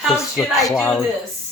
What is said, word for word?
How should I do this?